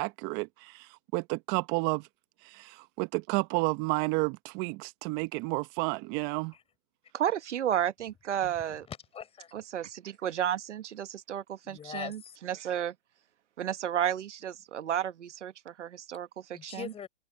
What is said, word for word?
accurate with a couple of with a couple of minor tweaks to make it more fun, you know? Quite a few are. I think, uh, what's her, Sadiqa Johnson, she does historical fiction. Yes. Vanessa Vanessa Riley, she does a lot of research for her historical fiction. She has her